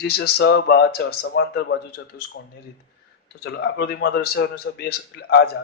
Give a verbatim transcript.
છે સ બા ચ સમાંતર બાજુ ચતુષ્કોણની રીત। તો ચલો આકૃતિમાં દર્શાવ્યા અનુસાર બે એટલે આ જ